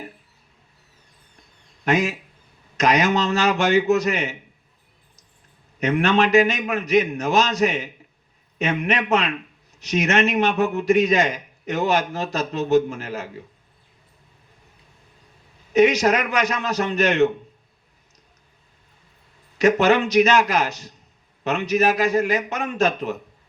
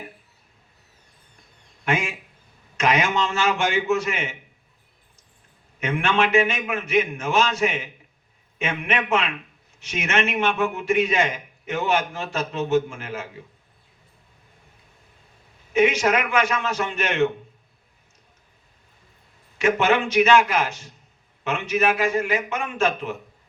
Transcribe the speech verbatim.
અહીં કાયમ આવનારા ભાવિકો છે એમના માટે નહીં, પણ જે નવા છે એમને પણ શિરાની માફક ઉતરી જાય એવો આજનો તત્વબોધ મને લાગ્યો. એવી સરળ ભાષામાં સમજાવ્યું કે પરમ ચિદાકાશ, પરમ ચિદાકાશ એટલે પરમ તત્વ,